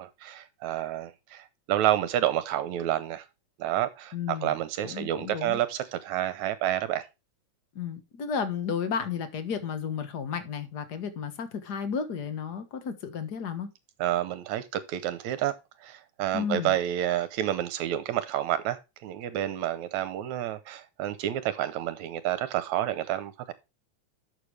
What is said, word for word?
À, lâu lâu mình sẽ độ mật khẩu nhiều lần nè, đó, hoặc là Ừm, mình sẽ sử cũng dụng cũng các cái đúng. lớp xác thực hai hai F-A đó bạn. Ừm, tức là đối với bạn thì là cái việc mà dùng mật khẩu mạnh này và cái việc mà xác thực hai bước gì đấy nó có thật sự cần thiết lắm không? Ờ, mình thấy cực kỳ cần thiết á. À, bởi Ừm, vậy, à, khi mà mình sử dụng cái mật khẩu mạnh á, cái những cái bên mà người ta muốn, ơ, ơ, chiếm cái tài khoản của mình thì người ta rất là khó để người ta có thể